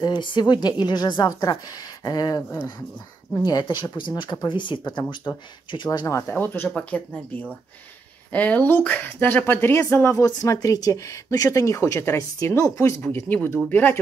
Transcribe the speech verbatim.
сегодня или же завтра... Ну, нет, это еще пусть немножко повисит, потому что чуть влажновато. А вот уже пакет набила. Лук даже подрезала, вот, смотрите. Ну, что-то не хочет расти. Ну, пусть будет, не буду убирать.